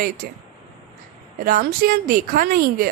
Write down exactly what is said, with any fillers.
रहे थे। राम सिंह देखा नहीं गया।